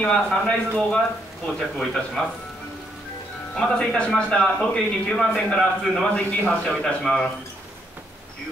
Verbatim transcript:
はサンライズ号が到着をいたします。お待たせいたしました。東京駅きゅうばん線から普通沼津行き発車をいたします。